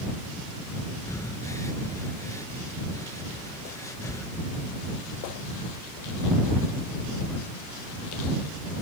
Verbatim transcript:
(no speech)